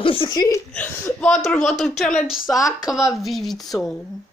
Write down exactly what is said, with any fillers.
Water bottle challenge sa akwa vivicą.